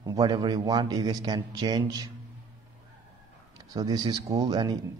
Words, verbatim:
whatever you want you guys can change. So this is cool, and